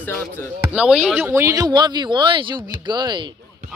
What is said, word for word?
Now when you do when you do one v ones, you'll be good.